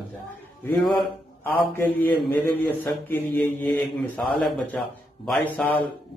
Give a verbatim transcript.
Viewer, आपके लिए, मेरे लिए, सबके लिए ये एक मिसाल है। बच्चा बाईस साल